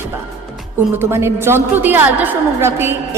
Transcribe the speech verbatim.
উন্নত মানের যন্ত্র দিয়ে আল্ট্রাসোনোগ্রাফি